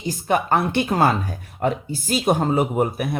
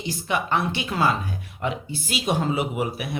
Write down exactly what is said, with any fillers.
इसका आंकिक मान है और इसी को हम लोग बोलते हैं